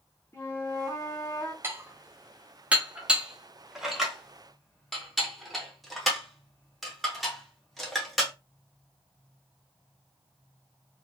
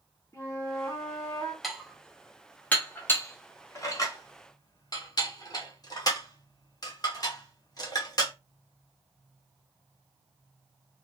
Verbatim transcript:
(no speech)